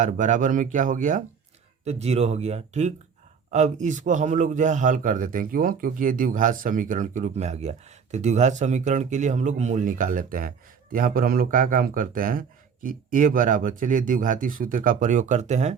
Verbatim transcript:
और बराबर में क्या हो गया, तो जीरो हो गया। ठीक, अब इसको हम लोग जो है हल कर देते हैं। क्यों? क्योंकि ये द्विघात समीकरण के रूप में आ गया। तो द्विघात समीकरण के लिए हम लोग मूल निकाल लेते हैं। तो यहाँ पर हम लोग क्या काम करते हैं कि ए बराबर, चलिए द्विघाती सूत्र का प्रयोग करते हैं।